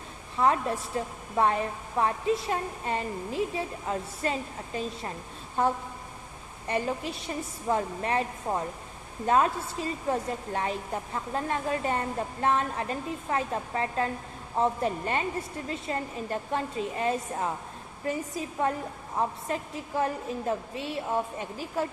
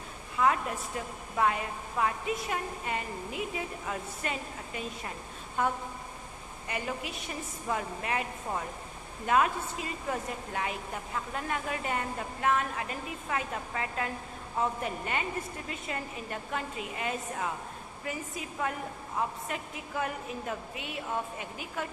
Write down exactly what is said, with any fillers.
hardest by partition and needed urgent attention. How allocations were made for large-scale projects like the Bhakranagar Dam. The plan identified the pattern of the land distribution in the country as a principal obstacle in the way of agriculture